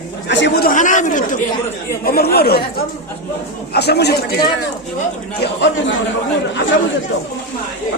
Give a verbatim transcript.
Kasi butuhan namin ito. Omormodo. Asa mo siya ito? Asa mo siya ito?